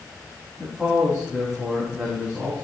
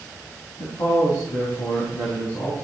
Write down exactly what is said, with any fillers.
It follows, therefore, that it is also